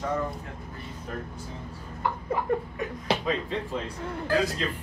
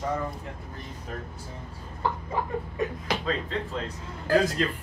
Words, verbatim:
I don't get to read thirty percent. So. Wait, fifth place? It doesn't give